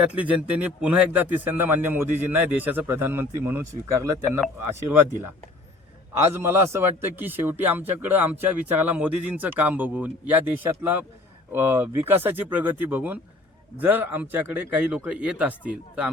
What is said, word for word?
त्यातली जनतेने पुन्हा एकदा तिसऱ्यांदा मान्य मोदीजींना देशाचं प्रधानमंत्री म्हणून स्वीकारलं, त्यांना आशीर्वाद दिला। आज मला असं वाटतं की शेवटी आमच्याकडे आमच्या विचाराला मोदीजींचं काम बघून, या देशातला विकासाची प्रगती बघून जर आमच्याकडे काही लोक येत असतील तर